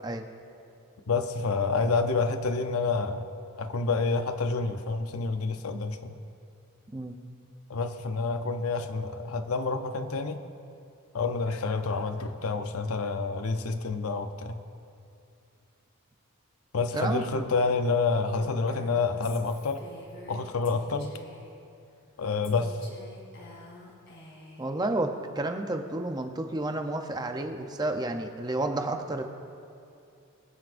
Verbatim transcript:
ايوه. بس فعايز اعدي بقى الحته دي، ان انا اكون بقى ايه حتى جونيور، فاهم؟ سينيور دي لسه قدام شويه. مم. بس في ان انا اكون ايه، عشان حد لما اروح مكان تاني اول ما انا اشتغلت وعملت وبتاع واشتغلت على ريل سيستم بقى وبتاع. بس فدي كلامك الخطه يعني اللي انا حاططها دلوقتي، ان انا اتعلم اكتر واخد خبره اكتر. أه بس. والله، هو الكلام اللي انت بتقوله منطقي وانا موافق عليه، وبسبب يعني اللي يوضح اكتر